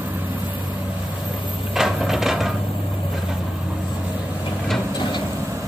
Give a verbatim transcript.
(no speech)